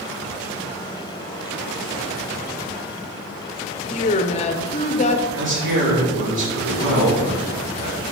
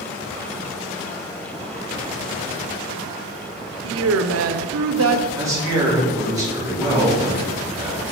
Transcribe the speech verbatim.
Here, man. Prove that. That's here. It works very well.